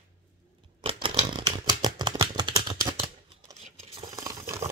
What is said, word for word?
(no speech)